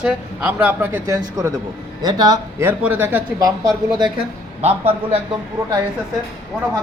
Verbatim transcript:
আমরা আপনাকে চেঞ্জ করে দেব। এটা এরপরে দেখাচ্ছি বাম্পারগুলো, দেখেন বাম্পারগুলো একদম পুরোটা এসেছে, কোনোভাবে